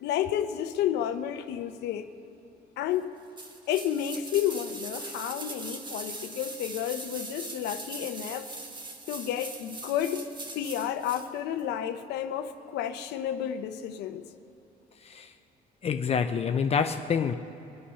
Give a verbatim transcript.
like it's just a normal Tuesday. And it makes me wonder how many political figures were just lucky enough to get good P R after a lifetime of questionable decisions. Exactly. I mean, that's the thing.